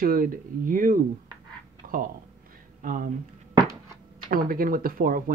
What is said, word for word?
should you call? Um, and we'll begin with the Four of Wands.